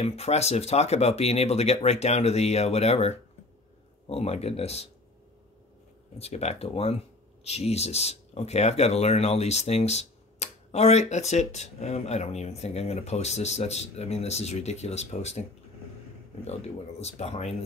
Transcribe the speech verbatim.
Impressive. Talk about being able to get right down to the uh, whatever. Oh my goodness. Let's get back to one. Jesus. Okay, I've got to learn all these things. All right, that's it. Um, I don't even think I'm going to post this. That's, I mean, this is ridiculous posting. Maybe I'll do one of those behind